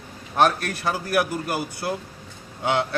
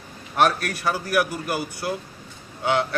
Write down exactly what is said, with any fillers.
আর এই শারদীয়া দুর্গা উৎসব